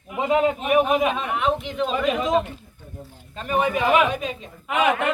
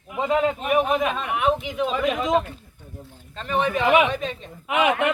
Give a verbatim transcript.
ઉભો થા તું ઉભો થા આવું કીધું તમે હોય બે હોય બે હા